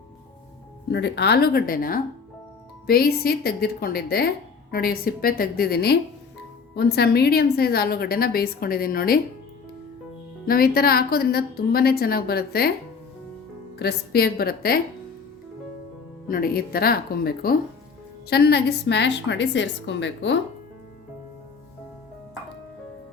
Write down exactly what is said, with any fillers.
ನೋಡಿ ಆಲೂಗಡ್ಡೆನ ಬೇಯಿಸಿ ತೆಗೆದಿಟ್ಕೊಂಡಿದ್ದೆ. ನೋಡಿ ಸಿಪ್ಪೆ ತೆಗೆದಿದ್ದೀನಿ. ಒಂದು ಸಣ್ಣ ಮೀಡಿಯಮ್ ಸೈಜ್ ಆಲೂಗಡ್ಡೆನ ಬೇಯಿಸ್ಕೊಂಡಿದ್ದೀನಿ. ನೋಡಿ ನಾವು ಈ ಥರ ಹಾಕೋದ್ರಿಂದ ತುಂಬಾ ಚೆನ್ನಾಗಿ ಬರುತ್ತೆ, ಕ್ರಿಸ್ಪಿಯಾಗಿ ಬರುತ್ತೆ. ನೋಡಿ ಈ ಥರ ಹಾಕೊಬೇಕು, ಚೆನ್ನಾಗಿ ಸ್ಮ್ಯಾಶ್ ಮಾಡಿ ಸೇರಿಸ್ಕೊಬೇಕು.